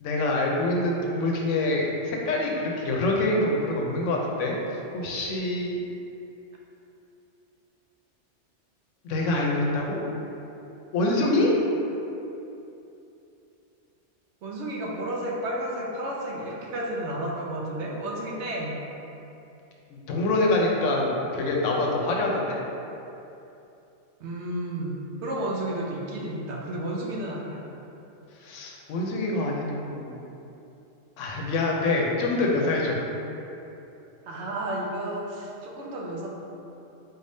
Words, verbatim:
내가 알고 있는 동물 중에 색깔이 그렇게 여러 개의 동물은 없는 것 같은데? 혹시 내가 알고 있다고? 원숭이? 원숭이가 보라색, 빨간색, 파란색 이렇게까지는 안 왔던 것 같은데? 원숭이 땡! 동물원에 가니까 되게 나보다 더 화려하던데? 음, 그런 원숭이들도 있긴 있다. 근데 원숭이는 아니야. 원숭이가 아니고. 아, 미안한데, 좀 더 묘사해줘. 아, 이거 조금 더 묘사